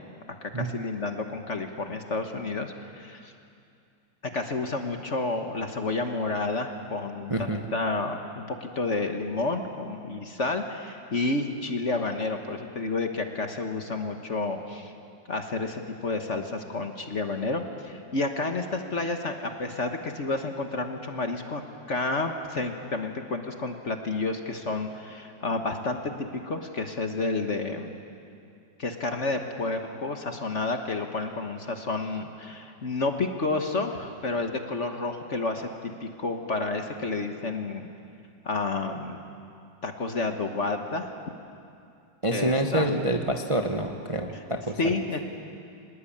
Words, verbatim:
acá casi lindando con California, Estados Unidos. Acá se usa mucho la cebolla morada con Ujú. tantita, un poquito de limón con- y sal y chile habanero. Por eso te digo de que acá se usa mucho hacer ese tipo de salsas con chile habanero. Y acá en estas playas, a, a pesar de que sí vas a encontrar mucho marisco, acá se- también te encuentras con platillos que son ah, bastante típicos, que ese es el de que es carne de puerco sazonada, que lo ponen con un sazón no picoso, pero es de color rojo que lo hace típico para ese que le dicen am, tacos de adobada. Ese no es Esta, el del pastor, no, creo. Tacos al sí, pastor.